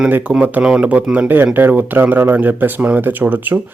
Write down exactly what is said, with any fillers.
అనేది ఎక్కువ మొత్తంలో ఉండబోతుందంటే ఎంటైర్ ఉత్తరాంధ్రలో అని చెప్పేసి మనమైతే చూడొచ్చు.